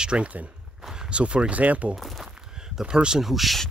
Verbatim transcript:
strengthen. So for example, the person who sh